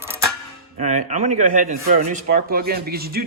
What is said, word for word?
All right, I'm gonna go ahead and throw a new spark plug in because you do